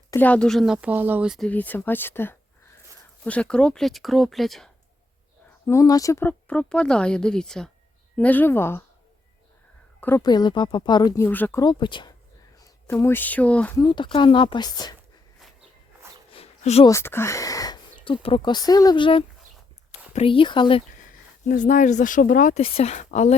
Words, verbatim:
Тля дуже напала, ось дивіться, бачите? Вже кроплять, кроплять. Ну, наче пропадає, дивіться. Не жива. Кропили, папа пару днів вже кропить. Тому що, ну, така напасть жорстка. Тут прокосили вже, приїхали. Не знаю, за що братися, але